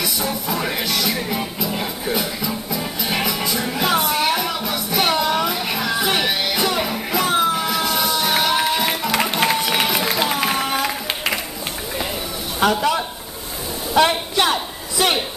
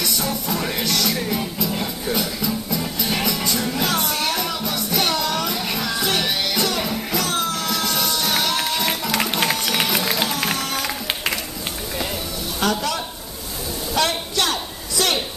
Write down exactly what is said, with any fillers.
So foolish.好的。